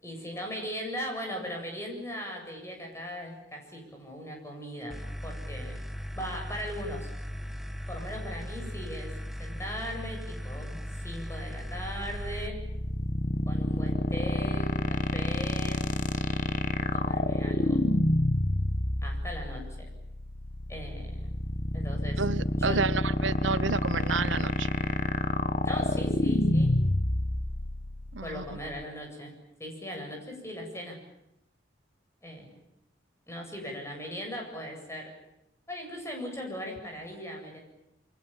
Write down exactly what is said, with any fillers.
Y si no merienda, bueno, pero merienda te diría que acá es casi como una comida, porque va para algunos, por lo menos para mí sí es sentarme tipo cinco de la tarde, con un buen té, café, tomarme algo, hasta la noche. Eh, entonces, O, se- o yo, sea, no volvés, no volvés a comer nada en la noche. no, sí, sí, sí, vuelvo a Mm, comer a la noche. Sí, sí, a la noche sí, la cena. Eh, no, sí, pero la merienda puede ser. Bueno, incluso hay muchos lugares para ir a merendar.